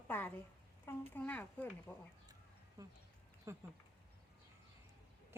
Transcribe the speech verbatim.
ตาดิทั้งทั้งหน้าเพื่อนเนี่ยพอออก